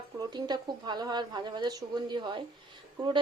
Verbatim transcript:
কোটিংটা খুব ভালো হয়, ভাজা ভাজা সুগন্ধি হয়। পুরোটা